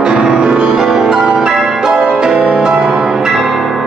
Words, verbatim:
(no speech)